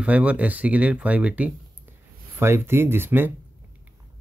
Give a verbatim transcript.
five और S C के लिए फाइव एटी फाइव थी, जिसमें